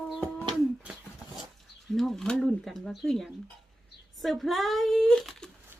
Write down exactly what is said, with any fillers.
นน้องมาลุ้นกันว่าคือหยังเซอร์ไพรส์